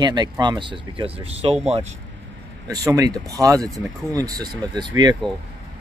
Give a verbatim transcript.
can't make promises because there's so much, there's so many deposits in the cooling system of this vehicle